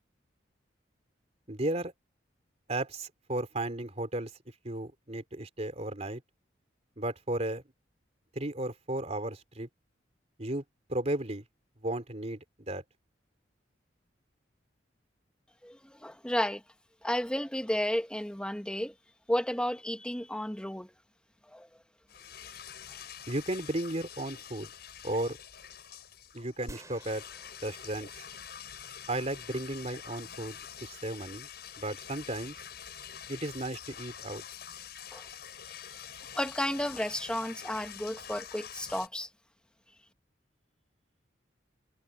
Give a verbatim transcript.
There are apps for finding hotels if you need to stay overnight, but for a three or four hours trip, you probably won't need that. Right. I will be there in one day. What about eating on road? You can bring your own food or you can stop at restaurants. I like bringing my own food to save money, but sometimes it is nice to eat out. What kind of restaurants are good for quick stops?